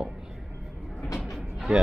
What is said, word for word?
Yeah.